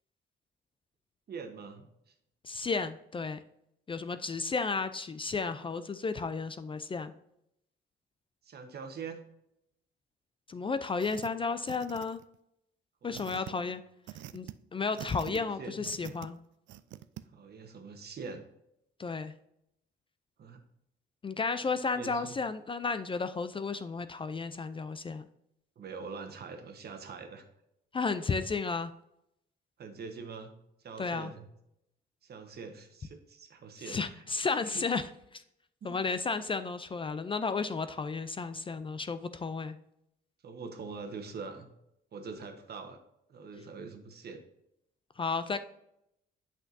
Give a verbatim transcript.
线吗？线，对，有什么直线啊、曲线？猴子最讨厌什么线？香蕉线？怎么会讨厌香蕉线呢？为什么要讨厌？嗯，没有讨厌哦，不是线，喜欢。讨厌什么线？对，啊，你刚才说香蕉线，线，那那你觉得猴子为什么会讨厌香蕉线？没有，我乱猜的，我瞎猜的。它很接近啊。很接近吗？交对啊，线、象限、小线。象象限，怎么连象限都出来了？那它为什么讨厌象限呢？说不通哎。说不通啊，就是啊，我这猜不到啊，到底猜为什么线？好，再